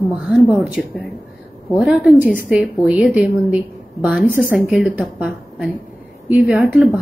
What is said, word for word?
మహానుభావుడు చెప్పాడు, పోరాటం చేస్తే పోయేదేముంది, బానిస సంకెళ్ళు తప్ప అని. ఈ వ్యాటులు